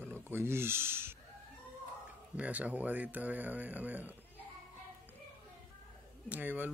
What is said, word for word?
Loco, ish. Vea esa jugadita, vea, vea, vea. Ahí va.